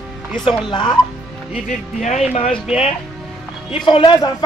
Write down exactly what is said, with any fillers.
Ils sont là, ils vivent bien, ils mangent bien, ils font leurs enfants.